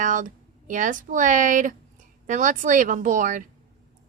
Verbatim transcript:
Yes, Blade. Then let's leave. I'm bored.